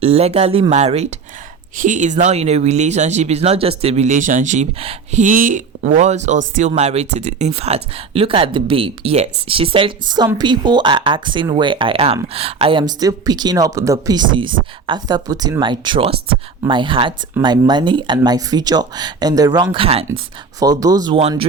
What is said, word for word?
legally married. He is now in a relationship. It's not just a relationship. He was or still married to the, in fact, look at the babe. Yes, she said, some people are asking where I am. I am still picking up the pieces after putting my trust, my heart, my money, and my future in the wrong hands. For those wondering,